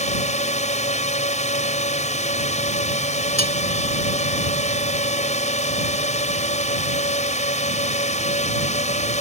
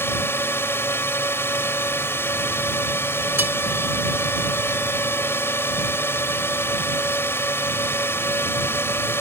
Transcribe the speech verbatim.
(no speech)